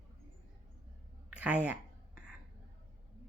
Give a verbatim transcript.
ใครอะ